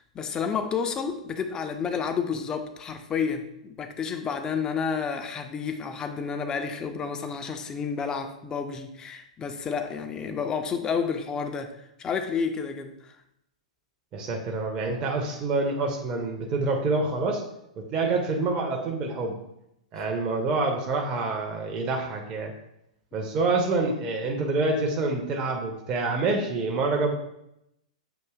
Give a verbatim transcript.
بس لما بتوصل بتبقى على دماغ العدو بالظبط حرفيا. بكتشف بعدها ان انا حريف او حد، ان انا بقالي خبرة مثلا عشر سنين بلعب بابجي. بس لا يعني ببقى مبسوط قوي بالحوار ده، مش عارف ليه كده كده. يا ساتر يا رب، يعني انت اصلا اصلا بتضرب كده وخلاص وتلاقيها جت في دماغه على طول بالحب. يعني الموضوع بصراحة يضحك يعني. بس هو اصلا، آه، انت دلوقتي مثلا بتلعب وبتاع، ماشي مرة